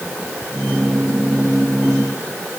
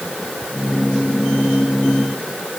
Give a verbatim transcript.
(no speech)